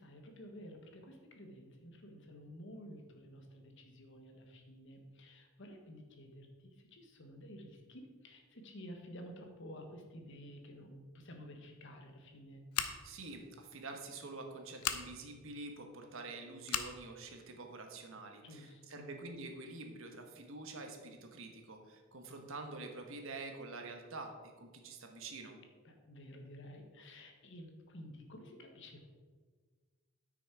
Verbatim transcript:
Ah, è proprio vero, perché queste credenze influenzano molto le nostre decisioni alla fine. Vorrei quindi chiederti se ci sono dei rischi se ci affidiamo troppo a queste idee che non possiamo verificare alla fine. Sì, affidarsi solo a concetti invisibili può portare a illusioni o scelte poco razionali. Giusto. Serve quindi equilibrio tra fiducia e spirito critico, confrontando le proprie idee con la realtà e con chi ci sta vicino. Beh, vero direi. E quindi come si capisce